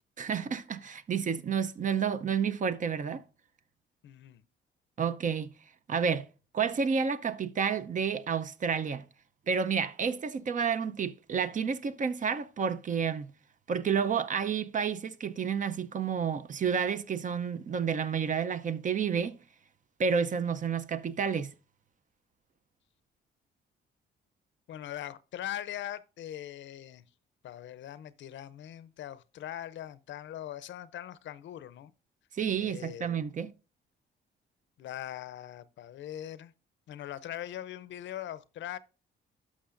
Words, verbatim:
Dices, no es, no es lo- no es mi fuerte, ¿verdad? Ujú. Ok, a ver, ¿cuál sería la capital de Australia? Pero mira, esta sí te voy a dar un tip. La tienes que pensar porque, porque luego hay países que tienen así como ciudades que son donde la mayoría de la gente vive, pero esas no son las capitales. Bueno, de Australia, eh, para ver, dame tirame, de Australia, donde están los, esos donde están los canguros, ¿no? Sí, Eh, exactamente. la, para ver, bueno, la otra vez yo vi un video de Australia,